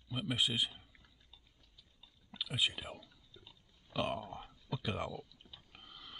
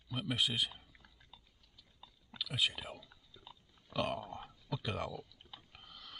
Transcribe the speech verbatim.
Wet misses. A shadow. Oh, look at that look.